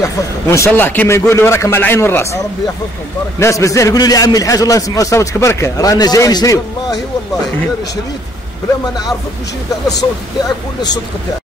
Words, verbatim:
يحفظكم وان شاء الله كما يقولوا راكم على العين والراس. ربي يحفظكم بارك. ناس بزاف يقولوا لي عمي الحاج والله نسمعوا صوتك بركه رانا جايين نشريو. والله والله غير شريت بلا ما نعرفك وشريت على الصوت تاعك ولا الصدق تاعك.